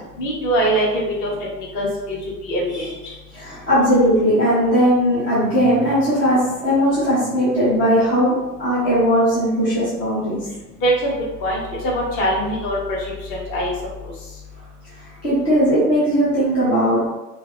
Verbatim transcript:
Me too, I like a bit of technical skill to be evident. Absolutely. And then again, I'm so fast. I'm also fascinated by how art evolves and pushes boundaries. That's a good point. It's about challenging our perceptions, I suppose. It is. It makes you think about